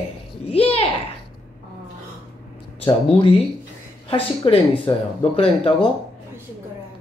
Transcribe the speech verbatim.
예! 자, 물이 팔십 그램 있어요. 몇 그램 있다고?